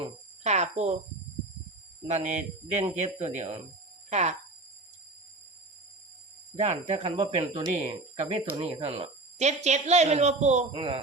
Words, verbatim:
ค่ะปูบัดนี้เด่นเจ็ดตัวเดียวค่ะย่านแต่คันว่าเป็นตัวนี้กับมีตัวนี้เท่านั้นเจ็ดเจ็ดเลยเป็นว่าปู